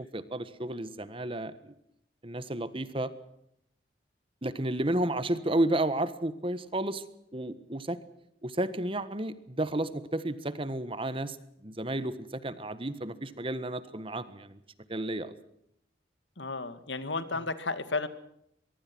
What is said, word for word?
في إطار الشغل، الزمالة، الناس اللطيفة، لكن اللي منهم عاشرته أوي بقى وعارفه كويس خالص و وساك وساكن يعني، ده خلاص مُكتفي بسكنه ومعاه ناس زمايله في السكن قاعدين، فما فيش مجال إن أنا أدخل معاهم يعني، ما فيش مكان ليّا أصلًا. آه، يعني هو أنت عندك حق فعلًا